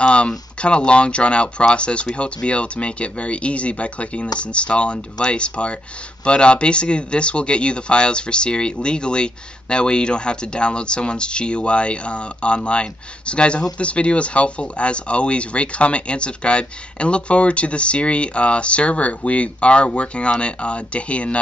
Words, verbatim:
um, kind of long drawn out process. We hope to be able to make it very easy by clicking this install on device part. But uh, basically this will get you the files for Siri legally. That way you don't have to download someone's G U I uh, online. So guys, I hope this video was helpful. As always, rate, comment, and subscribe, and look forward to the Siri uh, server. We are working on it uh, day and night.